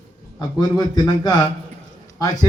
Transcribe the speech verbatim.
ఆ కోరిక తిన్నాక ఆ